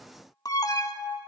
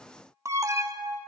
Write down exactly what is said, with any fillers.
(no speech)